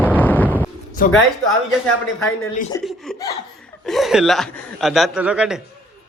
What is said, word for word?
so guys તો આવી જશે આપણી ફાઇનલી લા આ દાંત તો કાઢે